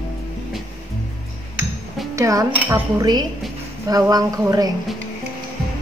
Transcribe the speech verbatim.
dan taburi bawang goreng.